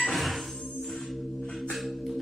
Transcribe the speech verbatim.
(no speech)